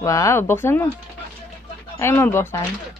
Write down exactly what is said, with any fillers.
Wow, buksan mo. Ayaw mo buksan?